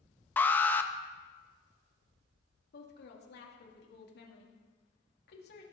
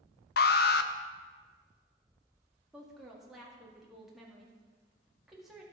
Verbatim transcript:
Both girls laughed over the old memory. Concerned